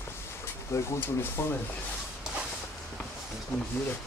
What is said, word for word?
To je kulturni spomenik. Ne smiješ dirati.